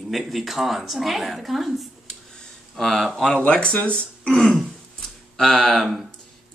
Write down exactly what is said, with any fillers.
The cons okay, on that. Okay, the cons. Uh, on Alexas, um,